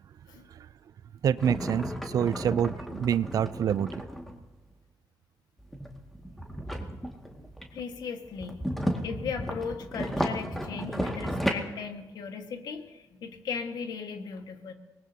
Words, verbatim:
That makes sense. So it's about being thoughtful about it. Preciously, if we approach culture exchange with respect and curiosity, it can be really beautiful.